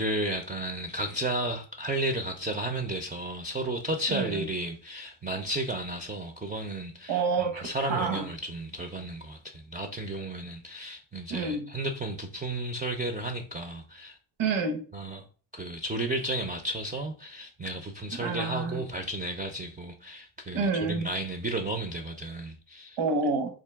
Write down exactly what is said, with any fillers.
그 약간 각자 할 일을 각자가 하면 돼서 서로 터치할 음, 일이 많지가 않아서 그거는 어, 음, 사람 좋다. 영향을 좀 덜 받는 것 같아. 나 같은 경우에는 이제 음, 핸드폰 부품 설계를 하니까 음, 어, 그 조립 일정에 맞춰서 내가 부품 설계하고 아, 발주 내가지고 그 조립 음, 라인에 밀어 넣으면 되거든. 어, 어.